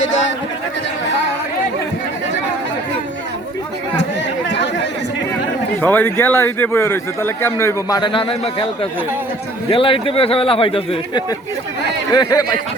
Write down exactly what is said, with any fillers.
সবাই গ্যালারিতে বয়ে রয়েছে, তাহলে কেমন হইব? মাঠে না নাই মা খেলতেছে, গ্যালারিতে বয়ে সবাই লাফাইতেছে।